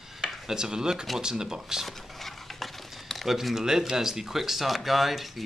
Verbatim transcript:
Let's have a look at what's in the box. Opening the lid, there's the quick start guide, the